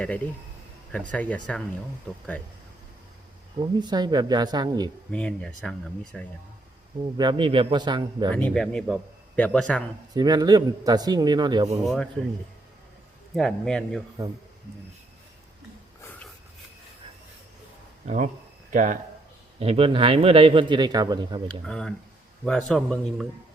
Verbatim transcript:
ได้ดิคันใส่ยาสั่งเหนียวตกไก่โอ้มีใส่แบบยาสั่งอีกแม่นยาสั่งน่ะมีใส่กันโอ้แบบนี้แบบบ่สั่งแบบอันนี้แบบนี้แบบแบบบ่สั่งสิแม่นเลื่อมตาซิ่งนี่เนาะเดี๋ยวบ่รู้ซุ่มย่านแม่นอยู่ครับเอากะให้เพิ่นหายเมื่อใดเพิ่นสิได้กลับบัดนี้ครับอาจารย์อ่าว่าซ่อมเบิ่งอีกมื้อ